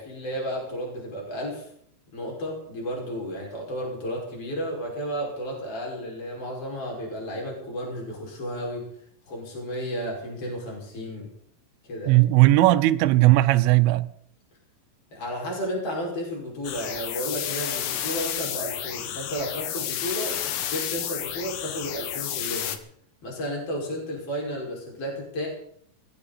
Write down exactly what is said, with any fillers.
في اللي هي بقى بطولات بتبقى بألف نقطة، دي برضو يعني تعتبر بطولات كبيرة. وبعد كده بقى بطولات أقل اللي هي معظمها بيبقى اللعيبة الكبار مش بيخشوها أوي، خمسمية في ميتين وخمسين كده يعني. مم. والنقط دي انت بتجمعها ازاي بقى؟ على حسب انت عملت ايه في البطولة. يعني لو بقول لك ان البطولة مثلا ب ألفين، فانت لو خدت البطولة كسبت انت البطولة بتاخد ال ألفين كلهم. مثلا انت وصلت الفاينل بس طلعت التاني،